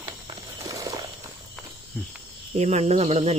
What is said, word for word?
ഈ മണ്ണ് നമ്മളൊന്ന്